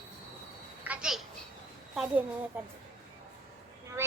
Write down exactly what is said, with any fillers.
cut చేయి cut చేయి నువ్వే కట్ చేయి